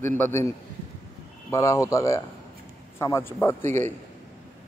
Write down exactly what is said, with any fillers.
दिन ब दिन बड़ा होता गया, समझ बढ़ती गई।